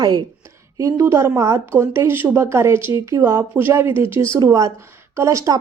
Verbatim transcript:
आहे. हिंदू धर्मात कोणत्याही शुभ कार्याची किंवा पूजाविधीची सुरुवात कलश